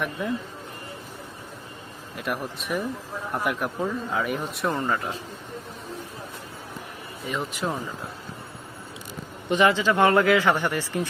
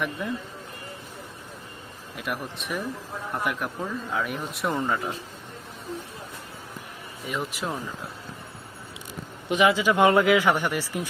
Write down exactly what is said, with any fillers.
থাকবে। এটা হচ্ছে হাতার কাপড় আর এই হচ্ছে ওড়নাটা, এই হচ্ছে ওড়নাটা। তো যার যেটা ভালো লাগে সাথে সাথে স্ক্রিনশট